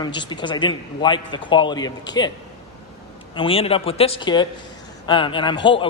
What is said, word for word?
just because I didn't like the quality of the kit. And we ended up with this kit, um, and I'm whole.